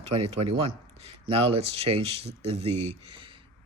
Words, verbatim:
twenty twenty-one. Now let's change the